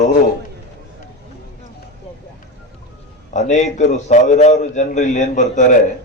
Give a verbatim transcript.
ಅವರು ಅನೇಕರು ಸಾವಿರಾರು ಜನರು ಇಲ್ಲಿ ಏನ್ ಬರ್ತಾರೆ